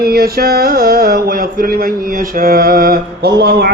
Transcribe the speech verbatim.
يشاء ويغفر لمن يشاء والله